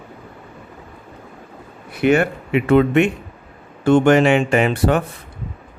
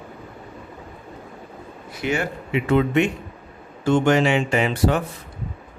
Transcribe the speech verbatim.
Here it would be two by nine times of